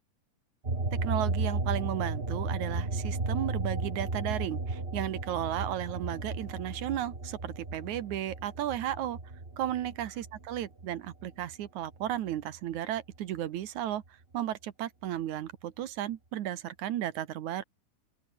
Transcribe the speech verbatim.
Teknologi yang paling membantu adalah sistem berbagi data daring yang dikelola oleh lembaga internasional seperti P B B atau W H O. Komunikasi satelit dan aplikasi pelaporan lintas negara itu juga bisa loh mempercepat pengambilan keputusan berdasarkan data terbaru.